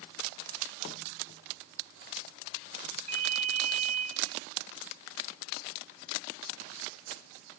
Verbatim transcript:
(no speech)